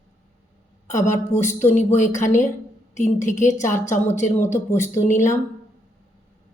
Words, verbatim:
আবার পোস্ত নিব, এখানে তিন থেকে চার চামচের মতো পোস্ত নিলাম।